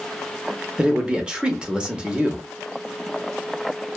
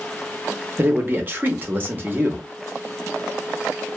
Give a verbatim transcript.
that it would be a treat to listen to you.